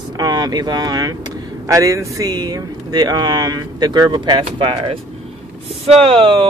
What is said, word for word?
um, Yvonne. I didn't see the um, the Gerber pacifiers. So